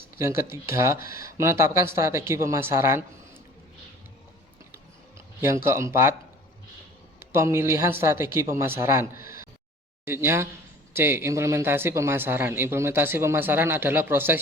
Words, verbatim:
Dan ketiga, menetapkan strategi pemasaran. Yang keempat, pemilihan strategi pemasaran. Selanjutnya C. Implementasi pemasaran. Implementasi pemasaran adalah proses